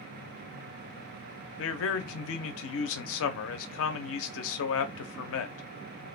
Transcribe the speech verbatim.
They are very convenient to use in summer, as common yeast is so apt to ferment.